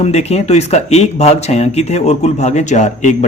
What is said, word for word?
हम देखें तो इसका एक भाग छायांकित है और कुल भाग है चार, एक